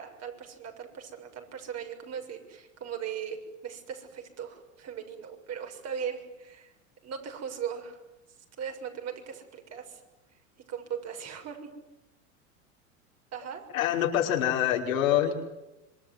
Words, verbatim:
tal persona, tal persona, tal persona. Yo como de, como de necesitas afecto femenino, pero está bien, no te juzgo. Estudias matemáticas aplicadas y computación. Ajá. Ah, no pasa nada. Yo